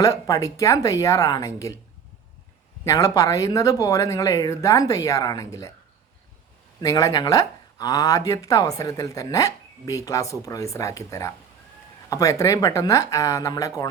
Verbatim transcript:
നിങ്ങൾ പഠിക്കാൻ തയ്യാറാണെങ്കിൽ, ഞങ്ങൾ പറയുന്നത് പോലെ നിങ്ങൾ എഴുതാൻ തയ്യാറാണെങ്കിൽ നിങ്ങളെ ഞങ്ങൾ ആദ്യത്തെ അവസരത്തിൽ തന്നെ ബി ക്ലാസ് സൂപ്പർവൈസറാക്കി തരാം. അപ്പോൾ എത്രയും പെട്ടെന്ന് നമ്മളെ